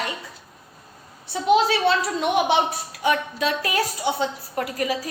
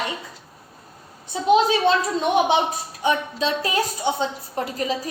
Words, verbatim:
like, suppose we want to know about uh, the taste of a particular thing.